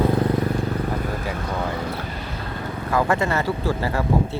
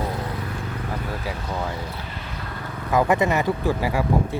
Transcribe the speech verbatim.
อำเภอแก่งคอยเขาพัฒนาทุกจุดนะครับผมที่